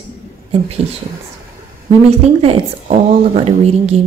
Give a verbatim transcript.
and patience. We may think that it's all about the waiting game